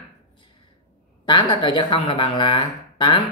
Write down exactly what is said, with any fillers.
tám ta trừ cho không là bằng là tám.